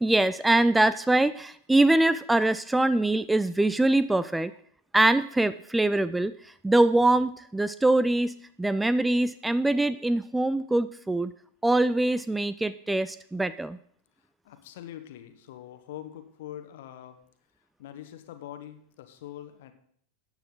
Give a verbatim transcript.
Yes, and that's why even if a restaurant meal is visually perfect and fa- flavorable, the warmth, the stories, the memories embedded in home cooked food always make it taste better. Absolutely. So home cooked food uh, nourishes the body, the soul, and